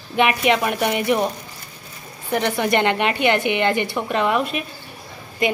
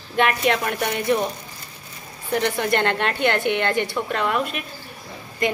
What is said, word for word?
ગાંઠિયા પણ તમે જુઓ, સરસ મજાના ગાંઠિયા છે. આજે છોકરાઓ આવશે